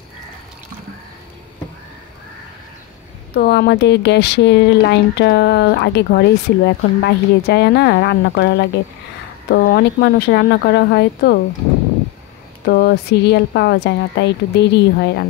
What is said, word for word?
তো আমাদের গ্যাসের লাইনটা আগে ঘরেই ছিল, এখন বাইরে যায় না রান্না করা লাগে। তো অনেক মানুষ রান্না করা হয়, তো তো সিরিয়াল পাওয়া যায় না, তাই একটু দেরি হয় রান্না।